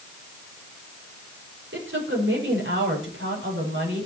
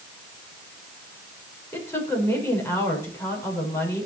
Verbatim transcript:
It took, uh, maybe an hour to count all the money